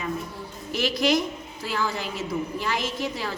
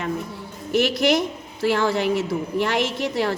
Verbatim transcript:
में एक है तो यहाँ हो जाएंगे दो, यहाँ एक है तो यहाँ